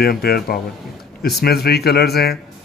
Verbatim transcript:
Ampere power की। इसमें three colours हैं,